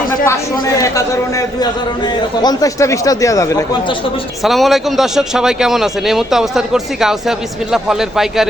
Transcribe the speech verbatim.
পঞ্চাশটা বিশটা দেওয়া যাবে না। সালামু আলাইকুম দর্শক, সবাই কেমন আছেন? এই মুহূর্তে অবস্থান করছি গাউসিয়া বিসমিল্লাহ ফলের পাইকারি